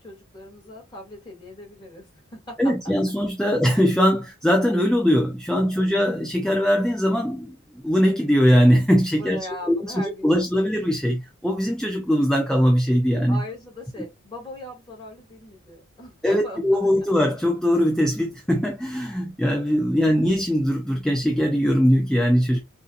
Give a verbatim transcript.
Çocuklarımıza tablet hediye edebiliriz. Evet, yani sonuçta şu an zaten öyle oluyor. Şu an çocuğa şeker verdiğin zaman "Bu ne ki?" diyor yani. Bu Şeker ne çok ya? Bunu her gün yiyorsun. ulaşılabilir bir şey. O bizim çocukluğumuzdan kalma bir şeydi yani. Ayrıca da şey, "Baba, ya bu zararlı değil miydi?" Evet, bir de o boyutu var. Çok doğru bir tespit. Yani, yani, niye şimdi durup dururken şeker yiyorum diyor ki yani çocuk.